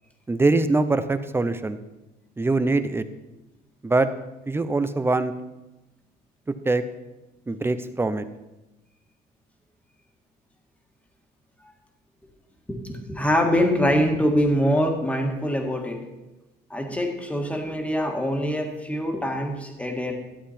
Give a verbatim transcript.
There is no perfect solution. You need it, but you also want to take breaks from it. Have been trying to be more mindful about it. I check social media only a few times a day.